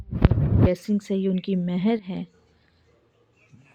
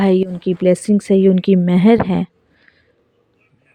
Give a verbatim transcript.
है, उनकी ब्लेसिंग्स है, ये उनकी मेहर है।